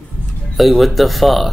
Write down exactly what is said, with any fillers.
Like, what the fuck?